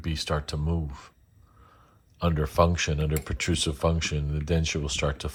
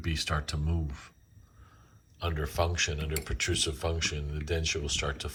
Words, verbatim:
be start to move under function, under protrusive function. The denture will start to